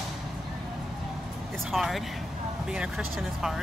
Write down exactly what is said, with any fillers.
It's hard. Being a Christian is hard.